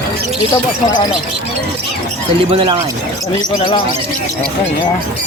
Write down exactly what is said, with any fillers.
Dito boss, magkano? Isang libo na lang ay. Isang libo na lang. Okay, ha.